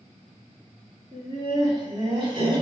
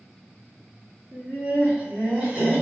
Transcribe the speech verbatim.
(no speech)